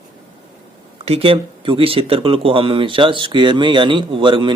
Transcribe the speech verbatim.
ठीक है, क्योंकि क्षेत्रफल को हम हमेशा स्क्वायर में यानी वर्ग में